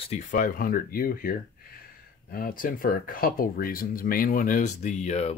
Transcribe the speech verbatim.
sixty-five hundred U here. Uh, it's in for a couple reasons. Main one is the uh,